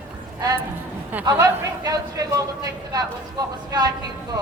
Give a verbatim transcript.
Um, I won't go through all the things about what was striking for